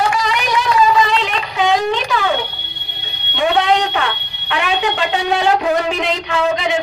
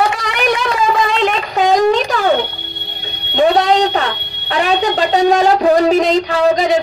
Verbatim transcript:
mobile है, mobile एक cell नहीं था वो, मोबाइल था, और ऐसे बटन वाला फोन भी नहीं था होगा